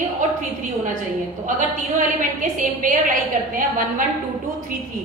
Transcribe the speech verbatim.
और three three होना चाहिए। तो अगर तीनों एलिमेंट के सेम पेयर लाई करते हैं one one two to three three